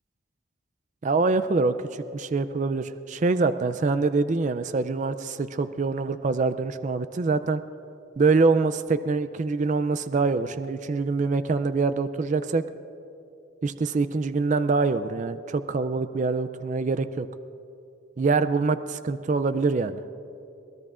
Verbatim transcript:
Ya o yapılır, o küçük bir şey yapılabilir. Şey zaten sen de dedin ya, mesela cumartesi de çok yoğun olur pazar dönüş muhabbeti. Zaten böyle olması, teknenin ikinci gün olması daha iyi olur. Şimdi üçüncü gün bir mekanda bir yerde oturacaksak işte ise ikinci günden daha iyi olur. Yani çok kalabalık bir yerde oturmaya gerek yok. Yer bulmak sıkıntı olabilir yani.